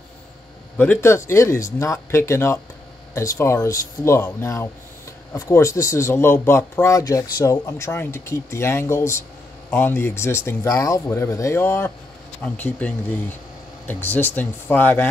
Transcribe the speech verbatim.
But it does, it is not picking up as far as flow. Now, of course, this is a low buck project, so I'm trying to keep the angles on the existing valve, whatever they are. I'm keeping the existing five